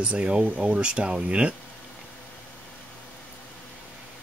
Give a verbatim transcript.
is a old, older style unit.